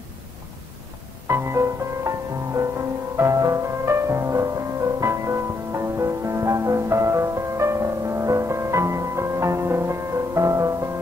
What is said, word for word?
(no speech)